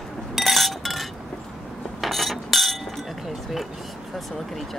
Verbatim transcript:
Okay, so we first look at each other.